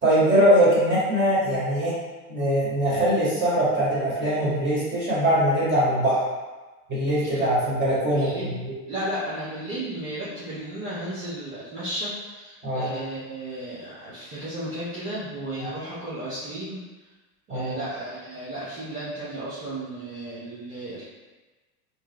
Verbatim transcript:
طيب ايه رأيك ان احنا يعني ايه ن- نخلي السهرة بتاعت الافلام والبلاي ستيشن بعد ما نرجع من البحر بالليل كده في البلكونة في بالليل. البيت؟ لا لا انا بالليل مرتب ان انا هنزل اتمشى اه. آه، في كذا مكان كده وهروح اكل ايس كريم. آه، اه. لا آه، لا في بلان تانية اصلا. آه،